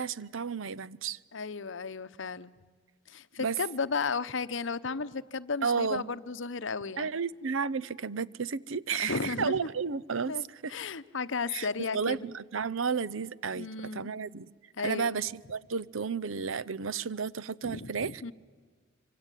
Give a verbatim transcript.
عشان طعمه ما يبانش. ايوه ايوه فعلا. في بس الكبة بقى او حاجة، يعني لو اتعمل في الكبة مش بيبقى اه برضو ظاهر قوي يعني. انا لسه هعمل في كبات يا ستي. اول حاجه خلاص. حاجة على بس السريع والله كده. بتبقى طعمها لذيذ قوي، بتبقى طعمها امم. لذيذ. انا بقى ايوه. بشيل برضو التوم بال... بالمشروم دوت واحطه على الفراخ.